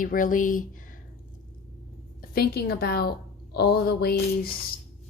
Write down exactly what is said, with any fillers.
Really thinking about all the ways